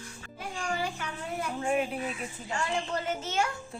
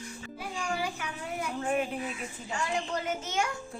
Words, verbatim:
আমরা রেডি হয়ে গেছি, বলে দিও।